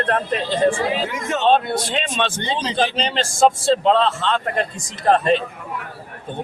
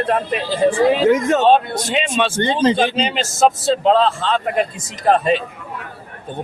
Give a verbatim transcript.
जानते हैं और उन्हें मजबूत करने में सबसे बड़ा हाथ अगर किसी का है